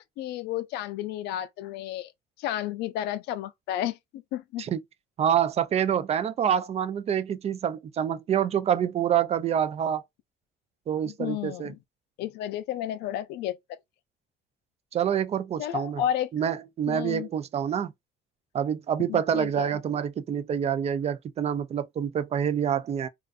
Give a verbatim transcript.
कि वो चांदनी रात में चांद की तरह चमकता है। हाँ, सफेद होता है ना, तो आसमान में तो एक ही चीज सम- चमकती है, और जो कभी पूरा कभी आधा, तो इस तरीके से। हम्म। इस वजह से मैंने थोड़ा सी गेस कर लिया। चलो एक और पूछता चलो हूँ मैं। और एक। मैं मैं भी हम्म। एक पूछता हूँ ना। अभी अभी पता लग ठीक है। जाएगा तुम्हारी कितनी तैयारी है, या कितना मतलब तुम पे पहेली आती हैं।